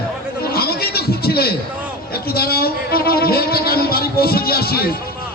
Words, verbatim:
আমাকেই তো খুঁজছিলে, একটু দাঁড়াও, মেয়েটাকে আমি বাড়ি পৌঁছে দিয়ে আসি।